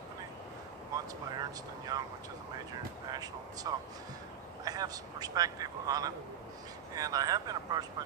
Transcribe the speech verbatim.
months by Ernst and Young, which is a major international. So I have some perspective on it, and I have been approached by